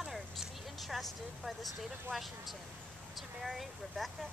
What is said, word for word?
honored to be entrusted by the state of Washington to marry Rebecca